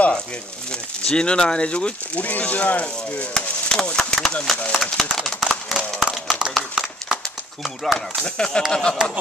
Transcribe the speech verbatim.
지는 안 해주고 오리지널 그 모자입니다. 그물을 안 하고.